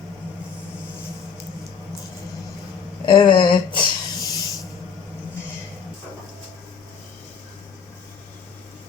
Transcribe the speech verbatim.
Evet.